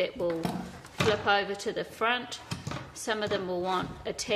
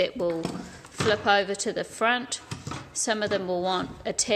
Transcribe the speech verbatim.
It will flip over to the front. Some of them will want a tab